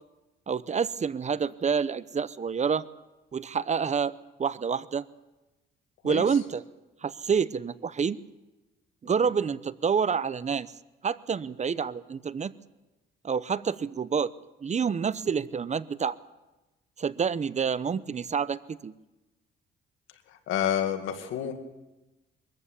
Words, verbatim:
أو تقسم الهدف ده لأجزاء صغيرة وتحققها واحدة واحدة. ولو كويس. أنت حسيت إنك وحيد، جرب إن أنت تدور على ناس حتى من بعيد على الإنترنت أو حتى في جروبات ليهم نفس الاهتمامات بتاعتك. صدقني ده ممكن يساعدك كتير. آه مفهوم.